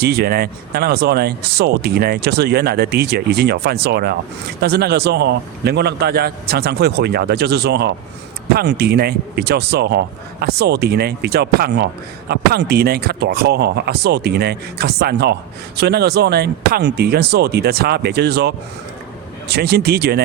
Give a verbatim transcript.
击决呢，那那个时候呢，受敌呢，就是原来的敌决已经有贩售了哦。但是那个时候哦，能够让大家常常会混淆的，就是说哈、哦，胖敌呢比较瘦哈、哦，啊瘦敌呢比较胖哦，啊胖敌呢较大颗哈，啊瘦敌呢较瘦哈。所以那个时候呢，胖敌跟瘦敌的差别就是说，全新敌决呢。